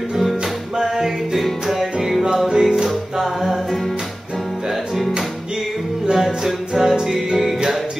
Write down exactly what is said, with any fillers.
คุณจะไม่ตื่นใจให้เราได้สบตาแต่ถึงยิ้มและทำท่าที่อยาก